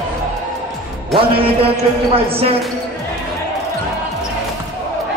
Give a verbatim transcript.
one hundred fifty-five cents.